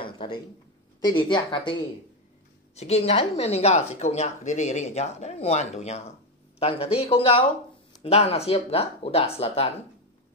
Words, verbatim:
tadi. Tadi tiap kati. Segi ngai meninggal si kunya diri diri aja, dah nguan tu nya. Tang tadi kau ngau, dah nasib dah, udah selatan.